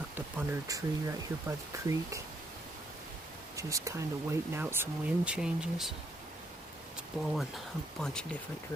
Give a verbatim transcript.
tucked up under a tree right here by the creek. Just kind of waiting out some wind changes. It's blowing a bunch of different directions.